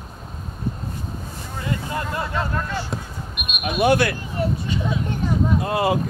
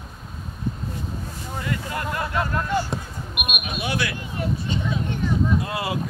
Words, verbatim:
I love it. Oh.